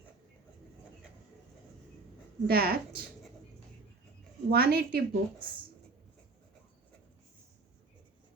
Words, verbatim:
that one hundred eighty books